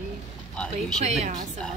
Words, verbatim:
回馈啊什么